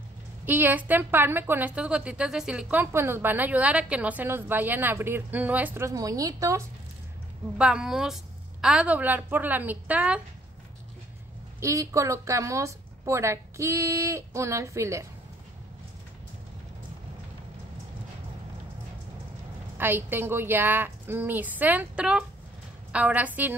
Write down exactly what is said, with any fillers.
Y este empalme con estas gotitas de silicón pues nos van a ayudar a que no se nos vayan a abrir nuestros moñitos. Vamos a doblar por la mitad y colocamos por aquí un alfiler. Ahí tengo ya mi centro. Ahora sí